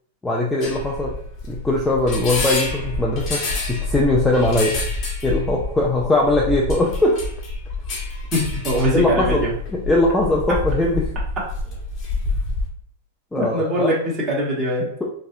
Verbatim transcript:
وبعد كده ايه اللي حصل؟ كل شويه الواد بقى يجي في المدرسه يبتسمني ويسلم عليا. ايه اللي حصل؟ اخويا عمل لك ايه؟ هو مسك على فيديو. ايه اللي حصل؟ طب فهمني. انا بقول لك مسك على فيديوهات.